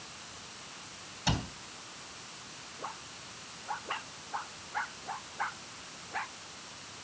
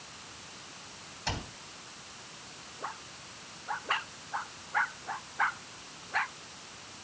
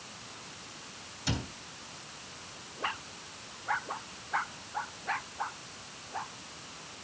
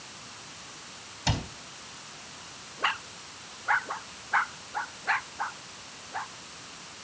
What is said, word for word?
(no speech)